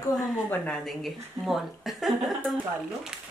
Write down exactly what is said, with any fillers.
को हम वो बना देंगे मॉल। निकाल लो।